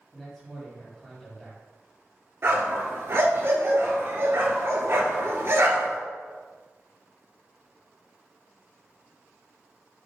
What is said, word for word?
Next morning, I climbed on deck.